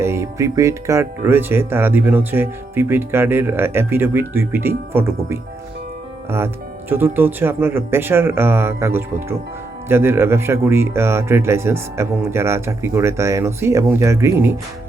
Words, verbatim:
এই prepaid card রয়েছে তারা দিবেন হচ্ছে প্রিপেড কার্ডের অ্যাফিডেভিট দুই পিটি ফটোকপি। আর চতুর্থ হচ্ছে আপনার পেশার কাগজপত্র, যাদের ব্যবসা করি ট্রেড লাইসেন্স এবং যারা চাকরি করে তার এনওসি এবং যারা গৃহিণী